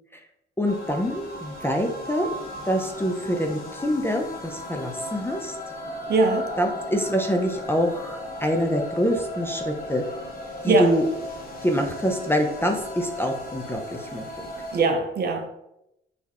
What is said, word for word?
Und dann weiter, dass du für deine Kinder was verlassen hast. Ja. Das ist wahrscheinlich auch einer der größten Schritte, die ja. du gemacht hast, weil das ist auch unglaublich mutig. Ja, ja.